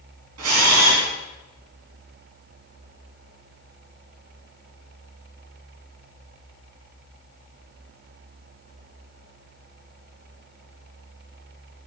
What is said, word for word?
(no speech)